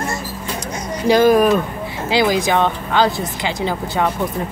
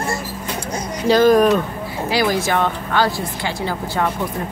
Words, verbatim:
No. Anyways, y'all, I was just catching up with y'all, posting a